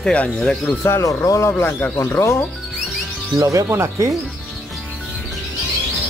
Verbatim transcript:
Este año de cruzar los rolos blancas con rojo, lo voy a poner aquí